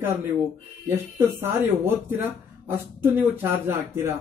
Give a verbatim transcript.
ನೀವು ಎಷ್ಟು ಸಾರಿ ಓದ್ತೀರಾ ಅಷ್ಟು ನೀವು ಚಾರ್ಜ್ ಆಗ್ತೀರಾ.